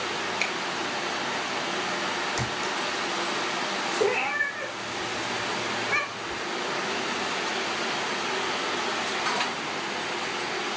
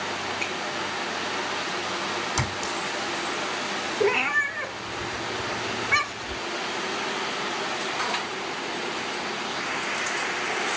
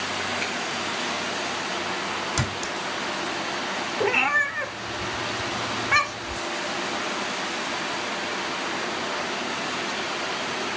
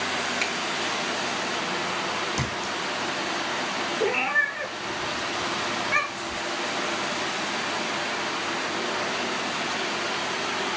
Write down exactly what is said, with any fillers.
(no speech)